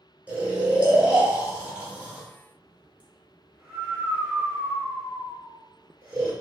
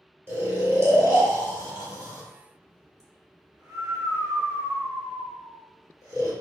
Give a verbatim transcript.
(no speech)